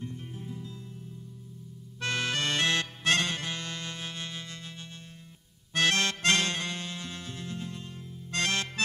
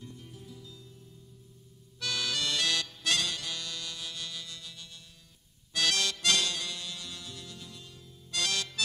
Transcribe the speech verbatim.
(no speech)